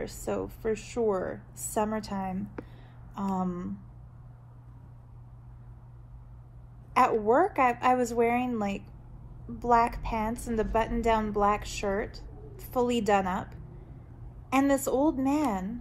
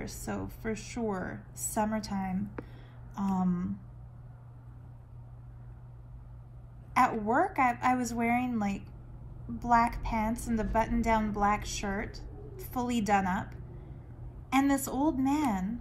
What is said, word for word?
So for sure, summertime. Um, at work, I, I was wearing like black pants and the button-down black shirt, fully done up. And this old man